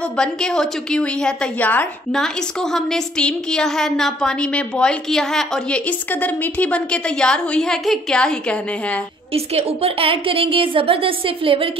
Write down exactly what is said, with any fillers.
वो बन के हो चुकी हुई है तैयार। ना इसको हमने स्टीम किया है ना पानी में बॉईल किया है और ये इस कदर मीठी बन के तैयार हुई है कि क्या ही कहने हैं। इसके ऊपर ऐड करेंगे जबरदस्त से फ्लेवर